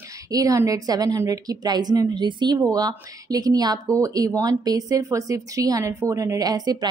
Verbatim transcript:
eight hundred seven hundred की price में receive होगा, लेकिन ये आपको एवॉन पे सिर्फ और सिर्फ थ्री हंड्रेड फोर हंड्रेड ऐसे